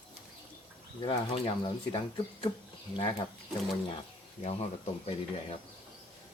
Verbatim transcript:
เวลาเขายำแล้วมันสิดังกึบกึบนะครับจะมวนหยาบเดี๋ยวเขาก็ต้มไปเรื่อยๆครับ